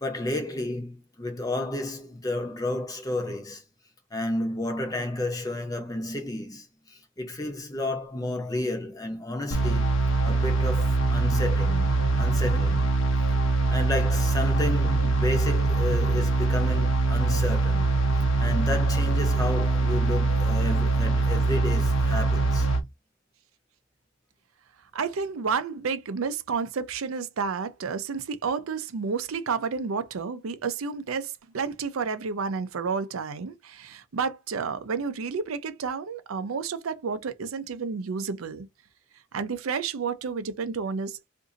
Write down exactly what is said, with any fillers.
But lately, with all these dr- drought stories and water tankers showing up in cities, it feels a lot more real and honestly a bit of unsettling. Unsettling, and like something basic uh, is becoming uncertain, and that changes how you look uh, at everyday's habits. I think one big misconception is that uh, since the earth is mostly covered in water, we assume there's plenty for everyone and for all time. But uh, when you really break it down, uh, most of that water isn't even usable. And the fresh water we depend on is